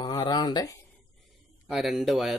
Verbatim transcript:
മാറാണ്ട് ആ രണ്ട് വയർ